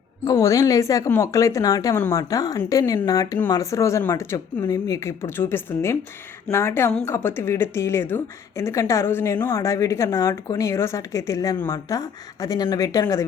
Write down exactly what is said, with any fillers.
ఇంకా ఉదయం లేసాక మొక్కలైతే నాటామన్నమాట. అంటే నేను నాటిన మరుసటి రోజు అనమాట చెప్ మీకు ఇప్పుడు చూపిస్తుంది. నాటాము, కాకపోతే వీడియో తీయలేదు. ఎందుకంటే ఆ రోజు నేను హడావిడిగా నాటుకొని ఏ రోజు అటుకైతే వెళ్ళాను అనమాట. అది నిన్న పెట్టాను కదా